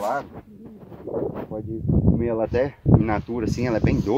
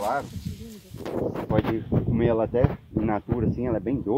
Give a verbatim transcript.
Claro, você pode comer ela até in natura assim, ela é bem doce.